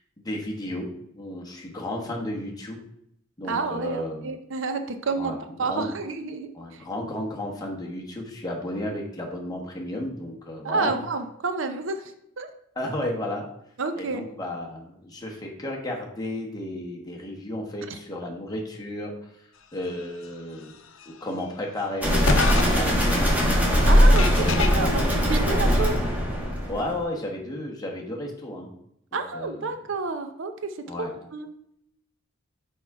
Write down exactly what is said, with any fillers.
Des vidéos. Bon, je suis grand fan de YouTube. Donc, Ah ouais, euh, ok. T'es comme mon ouais, papa. grand, ouais, grand, grand, grand fan de YouTube. Je suis abonné avec l'abonnement premium. Donc, euh, Ah, voilà. wow, quand même. Ah ouais, voilà. Ok. Et donc, bah, je fais que regarder des, des reviews, en fait, sur la nourriture, euh, comment préparer les aliments. Ah, c'est trop bien. Ouais, ouais, ouais, j'avais deux, j'avais deux restos, hein. Donc, Ah, euh, d'accord. Ok, c'est trop ouais. bien.